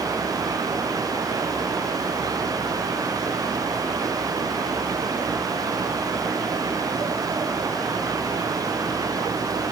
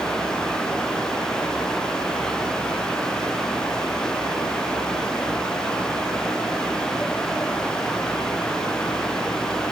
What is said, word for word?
(no speech)